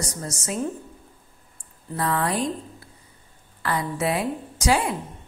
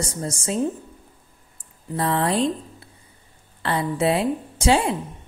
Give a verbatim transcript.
is missing? nine and then ten.